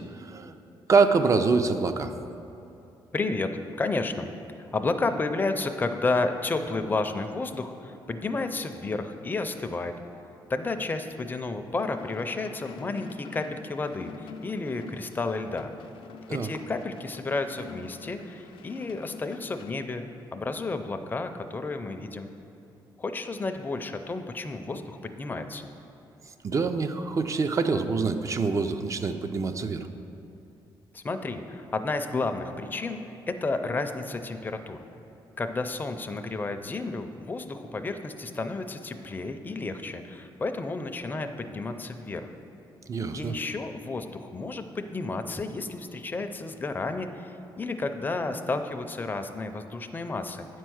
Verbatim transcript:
Как образуются облака? Привет, конечно. Облака появляются, когда теплый влажный воздух поднимается вверх и остывает. Тогда часть водяного пара превращается в маленькие капельки воды или кристаллы льда. Эти Так. капельки собираются вместе и остаются в небе, образуя облака, которые мы видим. Хочешь узнать больше о том, почему воздух поднимается? Да, мне хочется, хотелось бы узнать, почему воздух начинает подниматься вверх. Смотри, одна из главных причин– это разница температур. Когда Солнце нагревает Землю, воздух у поверхности становится теплее и легче, поэтому он начинает подниматься вверх. И Ясно. еще воздух может подниматься, если встречается с горами или когда сталкиваются разные воздушные массы.